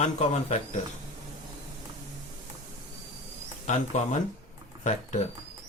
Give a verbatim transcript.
uncommon factor, uncommon factor.